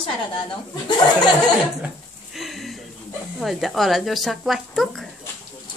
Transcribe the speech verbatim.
Saradálom. De aranyosok vagytok.